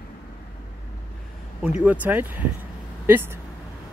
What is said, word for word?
Und die Uhrzeit ist